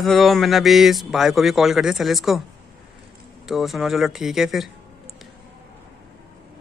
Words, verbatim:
तो मैंने अभी इस भाई को भी कॉल कर दिया, चले इसको, तो सुनो चलो ठीक है फिर।